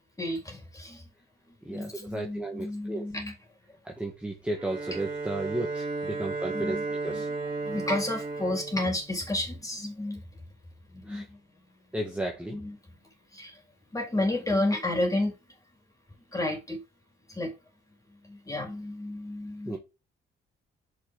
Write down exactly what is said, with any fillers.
Wait. Yeah, because I think I'm experienced. I think cricket also helps the youth become confident speakers. Because of post match discussions. Exactly. But many turn arrogant critic. Like, yeah. Hmm.